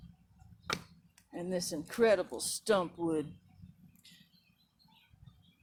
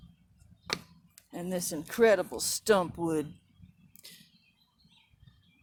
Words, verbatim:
and this incredible stump wood.